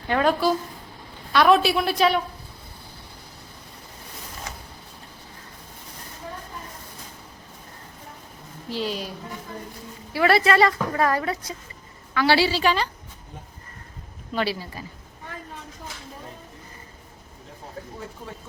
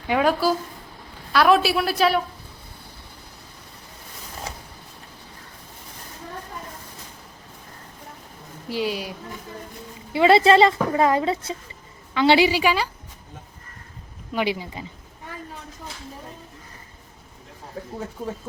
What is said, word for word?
എവിടെ വെക്കും? ആ റോട്ടി കൊണ്ട് വെച്ചാലോ? ഏ ഇവിടെ വെച്ചാലോ? ഇവിടെ ഇവിടെ വെച്ച അങ്ങോട്ട് ഇരുന്നിക്കാനാ? ഇങ്ങോട്ട് ഇരുന്നിക്കാനാ?